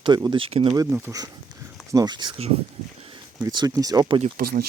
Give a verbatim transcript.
Той удочки не видно, тож знову ж таки скажу. Відсутність опадів позначає.